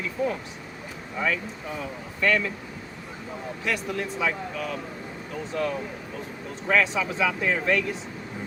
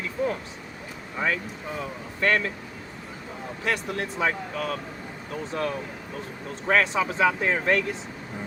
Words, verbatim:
Any forms, all right? Uh, famine, uh, pestilence, like um, those, uh, those those grasshoppers out there in Vegas.